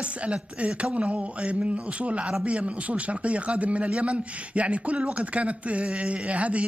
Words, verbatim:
مسألة كونه من أصول عربية من أصول شرقية قادم من اليمن، يعني كل الوقت كانت هذه